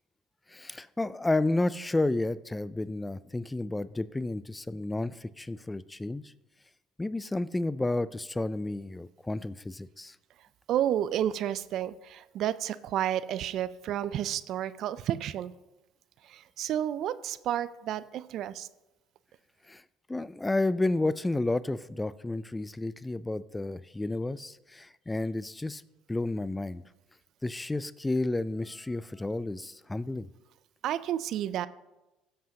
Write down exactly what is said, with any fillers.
Oh, I'm not sure yet. I've been uh, thinking about dipping into some non-fiction for a change. Maybe something about astronomy or quantum physics. Oh, interesting. That's a quite a shift from historical fiction. So, what sparked that interest? Well, I've been watching a lot of documentaries lately about the universe, and it's just blown my mind. The sheer scale and mystery of it all is humbling. I can see that.